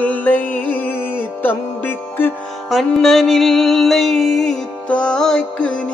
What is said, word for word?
தம்பிக்கு அண்ணனில்லை தாய்க்கு